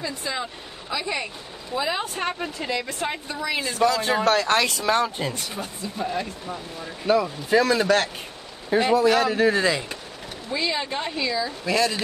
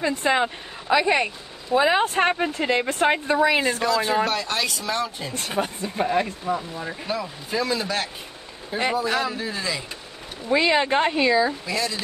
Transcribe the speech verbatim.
sound. Okay, what else happened today besides the rain is going on? Sponsored by Ice Mountain. Sponsored by Ice Mountain Water. No, film in the back. Here's and, what we had um, to do today. We uh, got here. We had to do